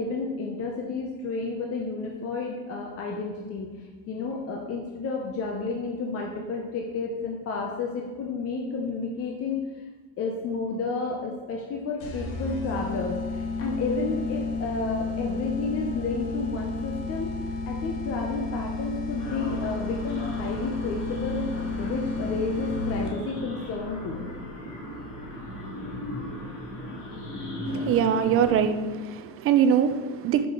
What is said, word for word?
Even intercities train with a unified uh, identity. You know, uh, instead of juggling into multiple tickets and passes, it could make communicating uh, smoother, especially for frequent travelers. And even if uh, everything is linked to one system, I think travel patterns could be uh, become highly traceable, which raises privacy concern too. Yeah, you're right. And you know, the